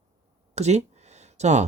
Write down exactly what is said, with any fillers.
그지? 자,